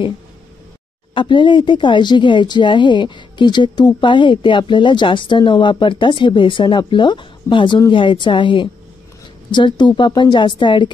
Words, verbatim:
आपल्याला इथे काळजी घ्यायची आहे की जे तूप आहे ते आपल्याला जास्त न वापरताच हे बेसन आपलं भाजून घ्यायचं आहे। जर तूप आपण जास्त ऍड